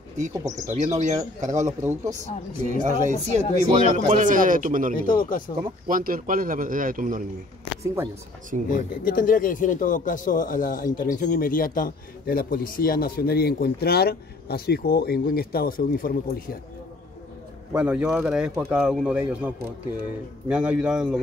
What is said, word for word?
hijo, porque todavía no había cargado los productos. Ah, recién eh, recién tuvimos la ¿Cuál es la edad de tu menor niño? En todo caso. ¿Cómo? ¿Cuánto, ¿Cuál es la edad de tu menor niño? Cinco años. Cinco años. ¿Qué, ¿Qué tendría que decir en todo caso a la intervención inmediata de la Policía Nacional y encontrar a su hijo en buen estado según informe policial? Bueno, yo agradezco a cada uno de ellos, ¿no? Porque me han ayudado en lo